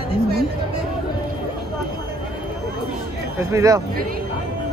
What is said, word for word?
Mm-hmm. This video.